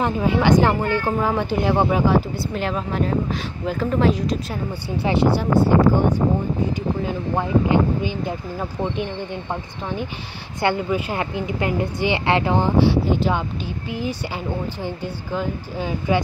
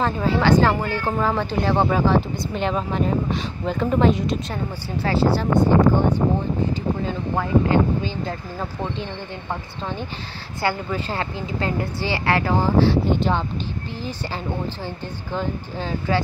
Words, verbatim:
अस्सलाम वालेकुम रहमतुल्लाहि व बरकातुहू बिस्मिल्लाहिर्रहमानिर्रहीम। Welcome to my YouTube channel Muslim Fashions are Muslim girls most beautiful in white and green. That means fourteen August in Pakistani celebration Happy Independence Day at our hijab D Ps, and also in this girl uh, dress